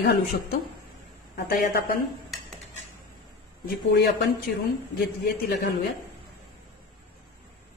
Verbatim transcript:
घालू शकतो। आता यात आपण जी पोळी आपण चिरून घेतली आहे तिला घालूयात।